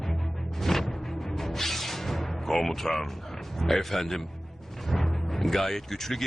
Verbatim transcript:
Komutan. Efendim, gayet güçlü